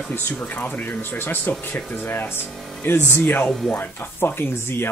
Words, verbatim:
Definitely super confident during this race. So I still kicked his ass. It is Z L one. A fucking Z L one.